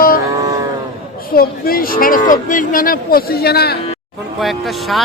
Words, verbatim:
চব্বিশ সাড়ে চব্বিশ মানে পঁচিশ জানা এখন কয়েকটা